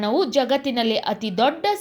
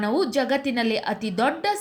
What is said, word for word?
ನಾವು ಜಗತ್ತಿನಲ್ಲಿ ಅತಿ ದೊಡ್ಡ